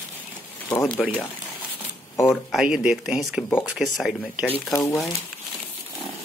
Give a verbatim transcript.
बहुत बढ़िया। और आइए देखते हैं इसके बॉक्स के साइड में क्या लिखा हुआ है।